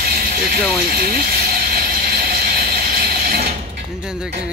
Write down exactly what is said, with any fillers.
They're going east. And then they're going to